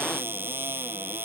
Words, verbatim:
(no speech)